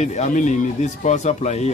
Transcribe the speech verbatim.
I mean, in this power supply here.